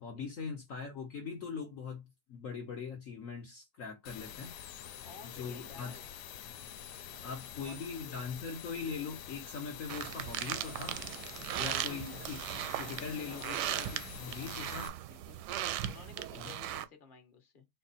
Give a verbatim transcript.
Hobby से inspire होके भी तो लोग बहुत बड़े बड़े अचीवमेंट्स क्रैक कर लेते हैं। बहुत जो सही आज यार। आप कोई बहुत भी सही। डांसर को ही ले लो, एक समय पे वो उसका हॉबी तो था, या कोई क्रिकेटर ले लो, एक समय पे हॉबी तो था। लेकिन उन्होंने कभी सोचा नहीं पैसे कमाएंगे उससे।